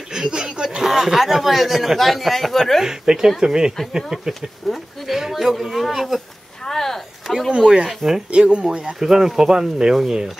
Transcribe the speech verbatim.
이거 이거 다 알아봐야 되는 거 아니야 이거를? They came to me. 아니요. 응? 그 내용은 여기 이거 다 이거 뭐야? 네? 이거 뭐야? 그거는 법안 내용이에요.